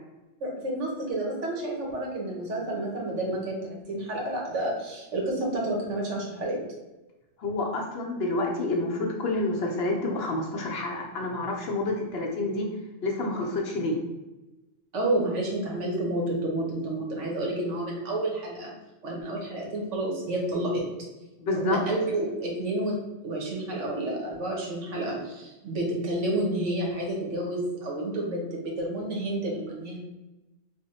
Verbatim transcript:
في النُص كده، بس أنا شايفة برك إن المسلسل مثلًا بدال ما كان تلاتين حلقة، لأ ده القصة بتاعته ما كمّلش عشر حلقات. هو أصلًا دلوقتي المفروض كل المسلسلات تبقى خمستاشر حلقة، أنا ما أعرفش موضة التلاتين دي لسه ما خلصتش ليه؟ آه، معلش أنت عمّال تماطل، تماطل، تماطل، عايزة أقول لِك إن هو من أول حلقة والّا من أول حلقتين خلاص هي اتطلّقت. طَب بالضبط. بقى لكم اتنين وعشرين حلقة والّا أربعة وعشرين حلقة بتتكلّموا إن هي عايزة تتجوّز أو أنتم بت بترموا لنا hint من إن هي